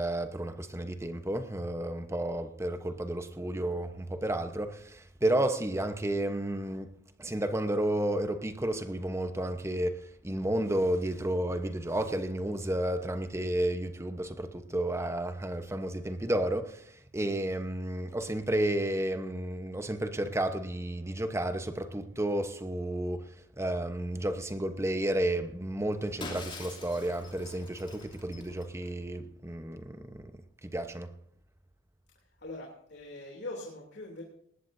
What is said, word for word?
eh, per una questione di tempo, eh, un po' per colpa dello studio, un po' per altro, però sì, anche mh, sin da quando ero, ero piccolo seguivo molto anche il mondo dietro ai videogiochi, alle news, eh, tramite YouTube, soprattutto ai famosi tempi d'oro, e mh, ho sempre, mh, ho sempre cercato di, di giocare soprattutto su um, giochi single player e molto incentrati sulla storia. Per esempio, cioè tu che tipo di videogiochi mh, ti piacciono? Allora, eh, io sono più inve-